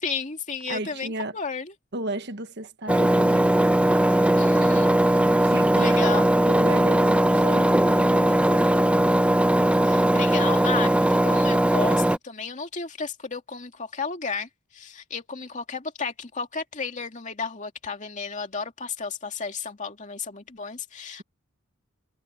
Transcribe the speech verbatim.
Sim, sim, eu Aí também tinha concordo. o lanche do Sexta-feira. Legal. Legal. Ah, como eu gosto também, eu não tenho frescura, eu como em qualquer lugar. Eu como em qualquer boteca, em qualquer trailer no meio da rua que tá vendendo. Eu adoro pastel, os pastéis de São Paulo também são muito bons.